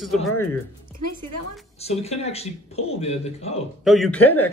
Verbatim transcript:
This is the prior year. Can I see that one? So we couldn't actually pull the, the, oh. No, you can actually.